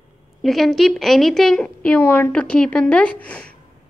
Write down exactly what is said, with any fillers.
You can keep anything you want to keep in this.